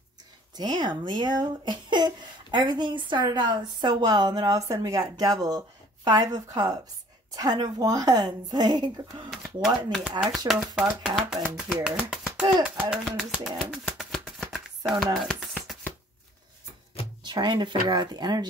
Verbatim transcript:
Damn, Leo. Everything started out so well, and then all of a sudden we got Devil, Five of Cups, Ten of Wands. Like, what in the actual fuck happened here? I don't understand. So nuts. Trying to figure out the energy.